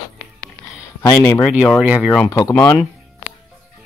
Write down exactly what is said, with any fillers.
Hi neighbor, do you already have your own Pokemon?